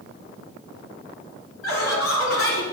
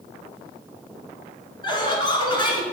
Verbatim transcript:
(no speech)